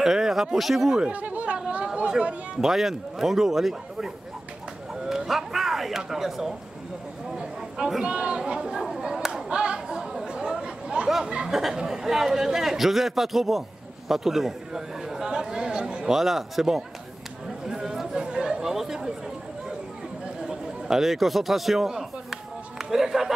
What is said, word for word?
Eh, hey, rapprochez-vous. Eh. Rapprochez-vous. Brian, Rango, allez. Joseph, pas trop bon. Pas trop devant. Voilà, c'est bon. Allez, concentration.